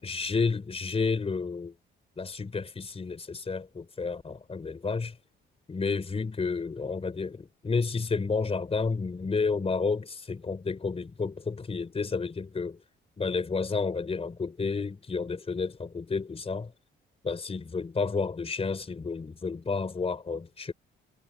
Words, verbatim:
J'ai, j'ai le, la superficie nécessaire pour faire un, un élevage. Mais vu que, on va dire, même si c'est mon jardin, mais au Maroc, c'est compté comme une copropriété, ça veut dire que bah, les voisins, on va dire, à côté, qui ont des fenêtres à côté, tout ça, bah, s'ils veulent pas voir de chiens, s'ils veulent, veulent pas avoir euh,